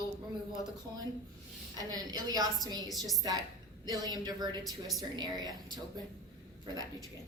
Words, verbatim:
removal of the colon. And then ileostomy is just that ileum diverted to a certain area to open for that nutrient.